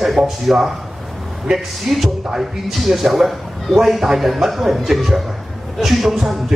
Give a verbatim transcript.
即係博士啊！歷史重大變遷嘅時候咧，偉大人物都係唔正常嘅。孫中山唔正